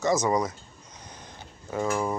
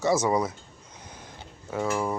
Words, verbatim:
показували.